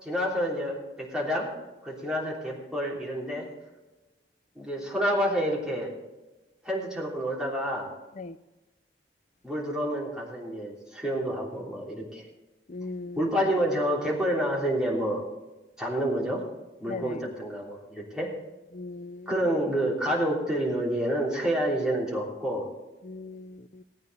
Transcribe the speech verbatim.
지나서 이제 백사장, 그 지나서 갯벌 이런데 이제 소나밭에 이렇게 텐트 쳐놓고 놀다가 네. 물 들어오면 가서 이제 수영도 하고 뭐 이렇게 음. 물 빠지면 저 갯벌에 나가서 이제 뭐 잡는 거죠. 물고기 잡든가 뭐 이렇게 음. 그런 그 가족들이 놀기에는 서해안이 저는 좋았고 음.